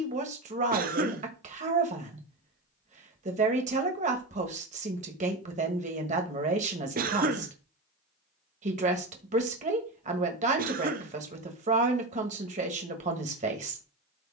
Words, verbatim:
was driving a caravan. The very telegraph posts seemed to gape with envy and admiration as he passed. He dressed briskly and went down to breakfast with a frown of concentration upon his face.